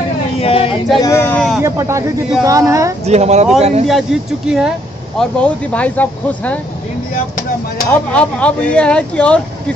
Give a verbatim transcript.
अच्छा, ये ये पटाखे की दुकान है जी, हमारा और इंडिया जीत चुकी है और बहुत ही भाई साहब खुश हैं। इंडिया पूरा मजा। अब अब अब ये है कि और